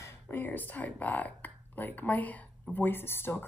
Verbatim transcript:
My hair is tied back. Like, my voice is still